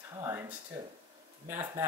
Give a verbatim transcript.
times two. Mathematics.